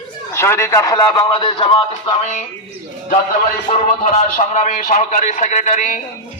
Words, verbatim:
শহীদ কাফেলা বাংলাদেশ জামাত ইসলামী যাত্রাবাড়ী পূর্ব থানার সংগ্রামী সহকারী সেক্রেটারি